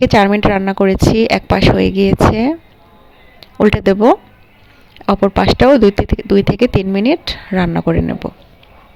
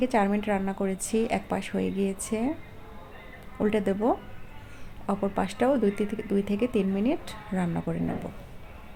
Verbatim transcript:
চার মিনিট রান্না করেছি, এক পাশ হয়ে গিয়েছে, উল্টে দেব। অপর পাশটাও দুই থেকে দুই থেকে তিন মিনিট রান্না করে নেব।